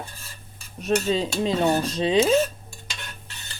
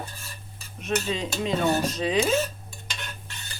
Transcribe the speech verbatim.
Je vais mélanger.